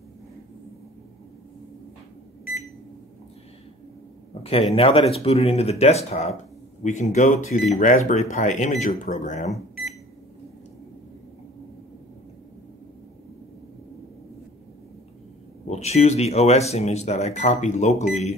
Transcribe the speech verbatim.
Okay, now that it's booted into the desktop, we can go to the Raspberry Pi Imager program. We'll choose the O S image that I copied locally